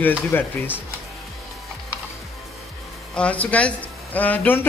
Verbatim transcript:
U S B batteries. Uh, so guys, uh, don't